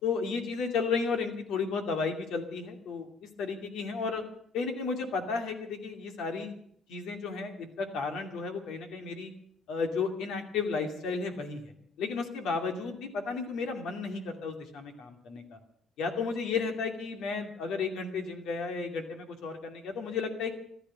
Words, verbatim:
तो ये चीज़ें चल रही हैं और इनकी थोड़ी बहुत दवाई भी चलती है, तो इस तरीके की हैं और कहीं न कहीं मुझे पता है कि देखिए ये सारी चीज़ें जो हैं, इसका कारण जो है वो कहीं न कहीं मेरी अ, जो इनएक्टिव लाइफ़स्टाइल है वही है। लेकिन उसके बावजूद भी पता नहीं क्यों मेरा मन नहीं करता उस दिशा में काम करने का। या तो मुझे ये रहता है कि मैं अगर एक घंटे जिम गया या एक घंटे में कुछ और करने गया तो मुझे लगता है कि